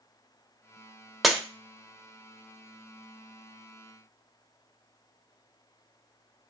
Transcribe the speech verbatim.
(no speech)